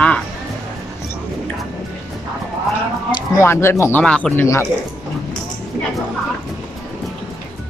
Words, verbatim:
เมื่อวานเพื่อนผมก็มาคนหนึ่งครับ